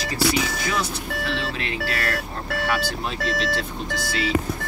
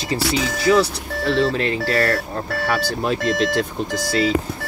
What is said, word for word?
You can see just illuminating there, or perhaps it might be a bit difficult to see,